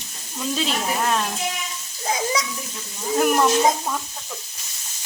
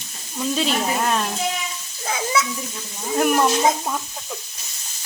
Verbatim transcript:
முந்திரியா முந்திரி போட்டுக்கலாம்.